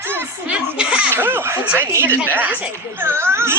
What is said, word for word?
Oh, I needed that.